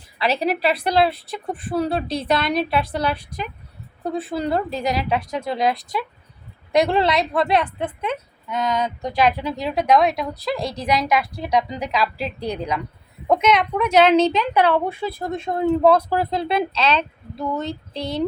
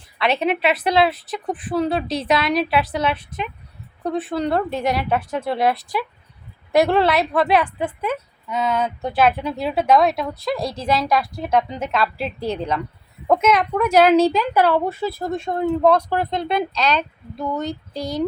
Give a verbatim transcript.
আর এখানে টার্সেল আসছে, খুব সুন্দর ডিজাইনের টার্সেল আসছে, খুবই সুন্দর ডিজাইনের টার্সেল চলে আসছে। তো এগুলো লাইভ হবে আস্তে আস্তে। তো যার জন্য ভিডিওটা দেওয়া, এটা হচ্ছে এই ডিজাইনটা আসছে, এটা আপনাদেরকে আপডেট দিয়ে দিলাম। ওকে আপুরা, যারা নেবেন তারা অবশ্যই ছবি সহ ইনবক্স করে ফেলবেন। এক দুই তিন